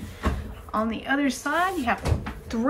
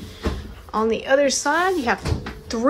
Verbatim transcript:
On the other side, you have three